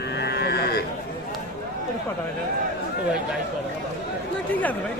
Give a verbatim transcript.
ঠিক আছে ভাই।